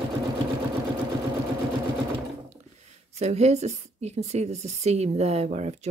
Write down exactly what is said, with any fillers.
So here's a, you can see there's a seam there where I've joined